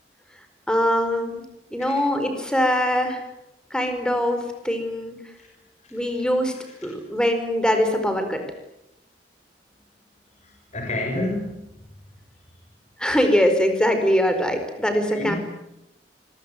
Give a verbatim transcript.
Um, you know, it's a kind of thing we used when there is a power cut. Yes, exactly. You're right. That is a kind.